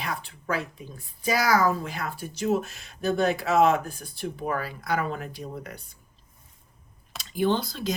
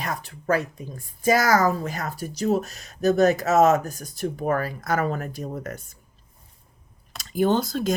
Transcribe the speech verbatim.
have to write things down. We have to do, they'll be like, oh, this is too boring. I don't want to deal with this. You also get